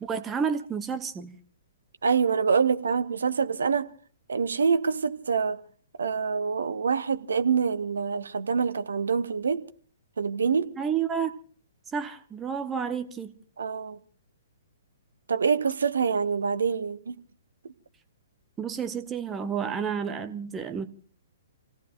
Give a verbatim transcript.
واتعملت مسلسل. ايوه انا بقول لك اتعملت مسلسل، بس انا مش هي قصة آه، آه، واحد ابن ال- الخدامة اللي كانت عندهم في البيت، فلبيني. ايوه صح، برافو عليكي. اه. طب ايه قصتها يعني وبعدين؟ بصي يا ستي، هو هو انا على قد ما